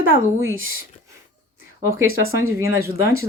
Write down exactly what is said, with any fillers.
da luz, orquestração divina, ajudantes